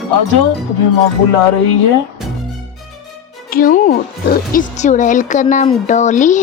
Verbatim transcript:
आ जाओ, तुम्हें माँ बुला रही है। क्यों? तो इस चुड़ैल का नाम डॉली है।